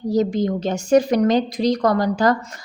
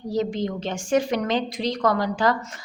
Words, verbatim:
ये बी हो गया। सिर्फ इनमें थ्री कॉमन था